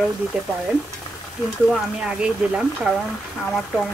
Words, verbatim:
দিতে পারেন, কিন্তু আমি আগেই দিলাম কারণ আমার টমেটো